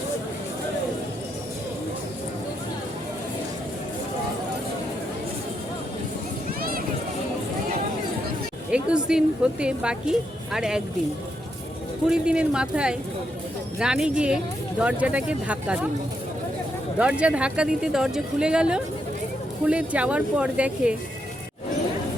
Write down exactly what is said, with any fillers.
একুশ দিন হতে বাকি আর একদিন, কুড়ি দিনের মাথায় রানী গিয়ে দরজাটাকে ধাক্কা দিল। দরজা ধাক্কা দিতে দরজা খুলে গেল। খুলে যাওয়ার পর দেখে